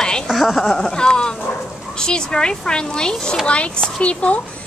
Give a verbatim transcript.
Um, she's very friendly. She likes people.